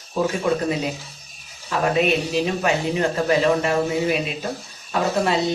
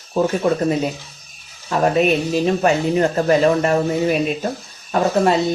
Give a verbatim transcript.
കുറുക്കി കൊടുക്കുന്നില്ലേ, അവരുടെ എല്ലിനും പല്ലിനും ഒക്കെ ബലം ഉണ്ടാകുന്നതിന് വേണ്ടിയിട്ടും അവർക്ക് നല്ല